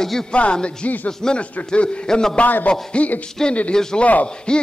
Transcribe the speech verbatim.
you find that Jesus ministered to in the Bible, He extended His love. He